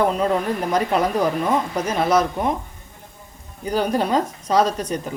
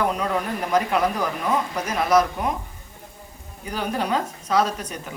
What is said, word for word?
ஒன்றோட ஒன்று இந்த மாதிரி கலந்து வரணும். அப்போ தான் நல்லாயிருக்கும். இதில் வந்து நம்ம சாதத்தை சேர்த்துடலாம்.